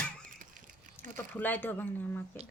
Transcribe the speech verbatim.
অত ফুলাইতে হবে না আমাকে।